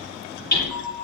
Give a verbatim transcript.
(no speech)